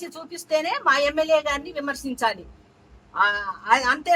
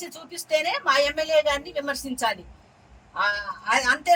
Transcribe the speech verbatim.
చూపిస్తేనే మా ఎమ్మెల్యే గారిని విమర్శించాలి. అంతే